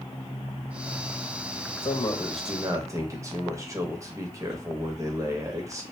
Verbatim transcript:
Some mothers do not think it's too much trouble to be careful where they lay eggs.